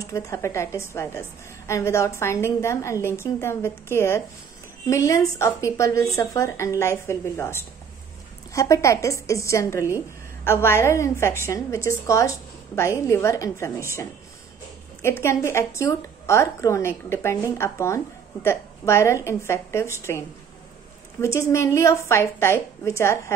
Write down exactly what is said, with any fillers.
with hepatitis virus, and without finding them and linking them with care, millions of people will suffer and life will be lost. Hepatitis is generally a viral infection which is caused by liver inflammation. It can be acute or chronic depending upon the viral infective strain, which is mainly of five types, which are